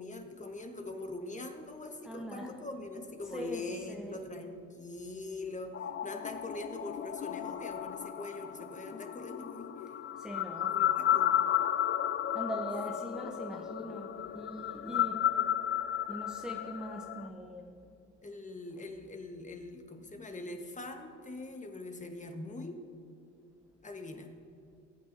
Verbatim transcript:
comiendo, como rumiando, así como cuando comen, así como sí, lento, sí. tranquilo, no andan corriendo por razones obvias, con ese cuello no se puede andar corriendo muy, sí, no. muy rápido. Ándale, así me las imagino, y, y, y no sé qué más, como... El, el, el, el, ¿cómo se llama? El elefante, yo creo que sería muy, adivina.